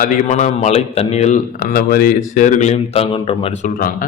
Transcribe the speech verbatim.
அதிகமான மழை தண்ணிகள் அந்த மாதிரி சேறுகளையும் தாங்குன்ற மாதிரி சொல்கிறாங்க.